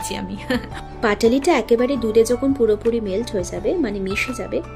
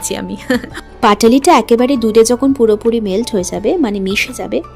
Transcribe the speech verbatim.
আমি। পাটালিটা একেবারে দুধে যখন পুরোপুরি মেল্ট হয়ে যাবে, মানে মিশে যাবে,